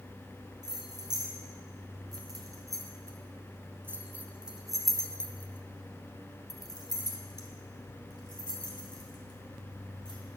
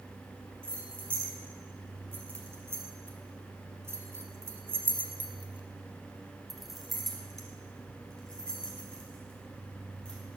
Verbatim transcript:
(no speech)